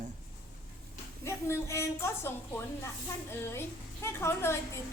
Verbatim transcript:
เด็กหนึ่งเองก็ส่งผลนะท่านเอ๋ยให้เขาเลยติด